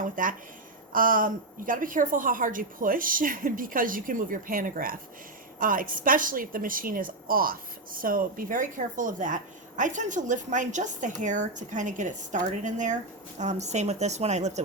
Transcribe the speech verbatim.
with that. Um, you got to be careful how hard you push because you can move your pantograph, uh, especially if the machine is off. So be very careful of that. I tend to lift mine just a hair to kind of get it started in there. Um, same with this one. I lift it